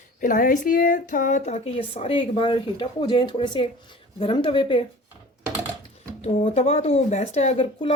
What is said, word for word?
फैलाया इसलिए था ताकि ये सारे एक बार हीट अप हो जाएं थोड़े से गर्म तवे पे। तो तवा तो बेस्ट है, अगर खुला